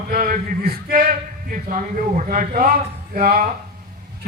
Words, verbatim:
आपल्याला जी दिसते ती चांगदेव भटाच्या त्या